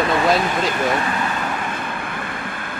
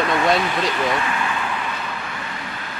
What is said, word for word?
Don't know when, but it will.